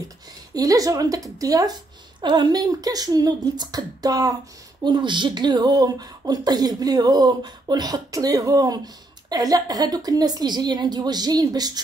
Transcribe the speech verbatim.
الا جاو عندك الضياف راه ما يمكنش نوض نتقدى ونوجد ليهم ونطيب ليهم ونحط ليهم على هادوك الناس اللي جايين عندي واش جايين باش